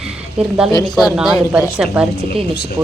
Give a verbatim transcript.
இருந்தாலும் இன்றைக்கி ஒரு நாலு பறிச்சை பறிச்சுட்டு இன்றைக்கி